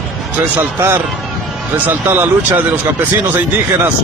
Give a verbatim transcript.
resaltar, resaltar la lucha de los campesinos e indígenas.